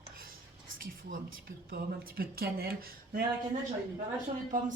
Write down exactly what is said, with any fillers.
Parce qu'il faut un petit peu de pomme, un petit peu de cannelle. D'ailleurs, la cannelle, j'en ai mis pas mal sur les pommes.